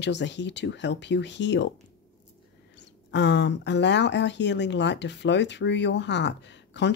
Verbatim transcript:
angels are here to help you heal. Um, allow our healing light to flow through your heart, consciously